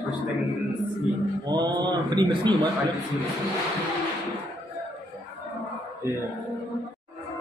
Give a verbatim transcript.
Kristen Ski. Oh, famous ni, Mat. Famous ni. Yeah.